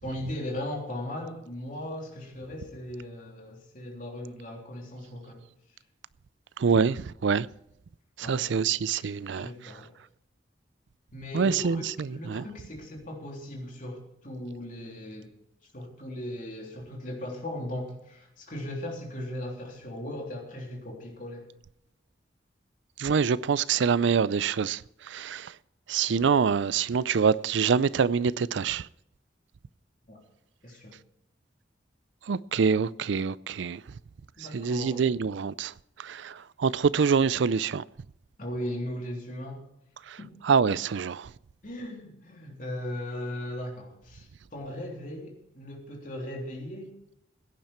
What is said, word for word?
Ton idée, elle est vraiment pas mal. Moi, ce que je ferais, c'est euh, c'est de la, re- de la reconnaissance vocale. Ouais, ouais. Ça, c'est Avec, aussi, c'est une. euh, avec ça. Mais Ouais, le c'est, truc, c'est. le Ouais. truc, c'est que c'est pas possible sur tous les, sur tous les, sur toutes les plateformes. Donc, ce que je vais faire, c'est que je vais la faire sur Word et après, je vais copier-coller. Ouais, je pense que c'est la meilleure des choses. Sinon, euh, sinon tu vas t- jamais terminer tes tâches. Ouais, c'est sûr. Ok, ok, ok. C'est des idées D'accord. innovantes. On trouve toujours une solution. Ah oui, nous les humains. Ah ouais, toujours. Euh, d'accord. Ton rêve est- ne peut te réveiller